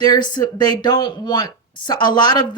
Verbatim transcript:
there's they don't want so a lot of